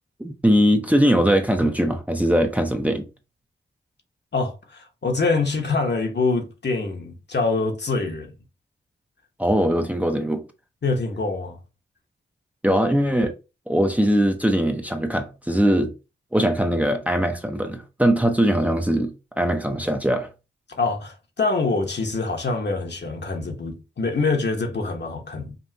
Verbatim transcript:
你最近有在看什么剧吗？还是在看什么电影？哦，我之前去看了一部电影，叫做《罪人》，哦，我有听过这一部，你有听过吗？有啊，因为我其实最近也想去看，只是我想看那个 IMAX 版本的，但它最近好像是 IMAX 上下架了。哦，但我其实好像没有很喜欢看这部，没没有觉得这部还蛮好看的。